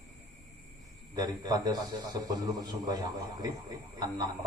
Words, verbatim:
daripada sebelum sembahyang maghrib enam